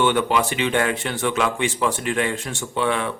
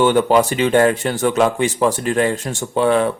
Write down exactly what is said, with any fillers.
the positive direction, so clockwise positive direction, so po